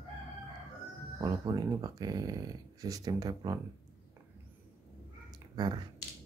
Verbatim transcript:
walaupun ini pakai sistem teflon per